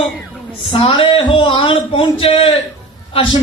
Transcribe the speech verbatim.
ਸਾਰੇ ਹੋ ਆਣ ਪਹੁੰਚੇ